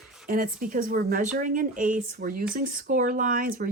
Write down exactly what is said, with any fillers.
And it's because we're measuring an ace, we're using score lines, we're